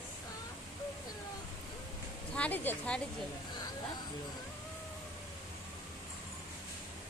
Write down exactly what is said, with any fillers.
छाड़ी जा छाड़ी जा